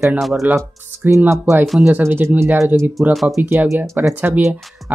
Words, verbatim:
Turn over lock screen में आपको iPhone जैसा विजेट मिल जा रहा है जो कि पूरा कॉपी किया गया पर अच्छा भी है।